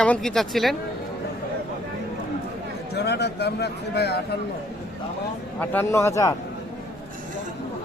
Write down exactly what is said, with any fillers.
কেমন কি চাচ্ছিলেন? জোড়াটার দাম রাখছি ভাই আটান্ন আটান্ন হাজার।